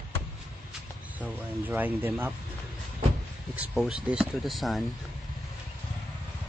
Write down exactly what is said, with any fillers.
So I'm drying them up. Expose this to the sun.